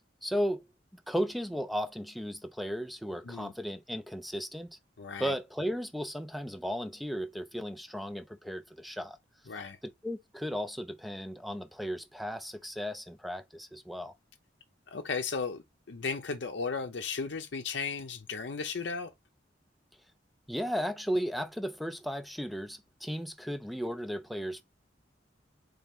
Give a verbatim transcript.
So, coaches will often choose the players who are Mhm. confident and consistent, Right, but players will sometimes volunteer if they're feeling strong and prepared for the shot. right. The choice could also depend on the player's past success in practice as well. Okay, so then could the order of the shooters be changed during the shootout? Yeah, actually, after the first five shooters, teams could reorder their players